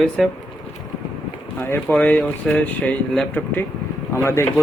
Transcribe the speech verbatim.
হয়েছে। এরপরে হচ্ছে সেই ল্যাপটপটি আমরা দেখব